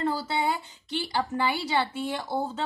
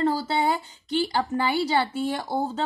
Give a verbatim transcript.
होता है कि अपनाई जाती है ऑफ द